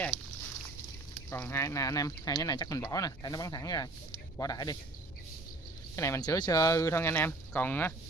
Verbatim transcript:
Còn hai nè anh em, hai cái này chắc mình bỏ nè, tại nó bắn thẳng ra, bỏ đại đi. Cái này mình sửa sơ thôi anh em. Còn á